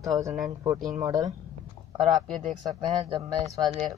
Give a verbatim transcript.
Thousand fourteen model. और आप ये देख सकते हैं जब मैं इस वाले